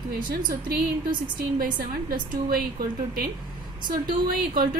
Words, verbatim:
equation. So three into sixteen by seven plus two y equal to ten. So two y equal to